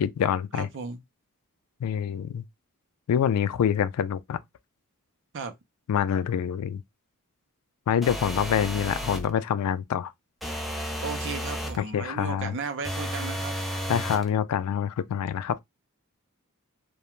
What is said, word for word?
คิดย้อนไปครับผมเออวิวันนี้คุยกันสนุกอ่ะครับมันเลยไม่เดี๋ยวผมต้องไปนี่แหละผมต้องไปทำงานต่อโอเคครับผมโอเคครัไว้มีโอกาสหน้าบไว้คุยกันนะครับได้ครับมีโอกาสหน้าไปคุยกันใหม่นะครับ